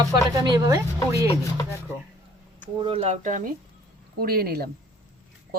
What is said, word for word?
কটাকে আমি এভাবে কুড়িয়ে নিই। দেখো পুরো লাউটা আমি কুড়িয়ে নিলাম।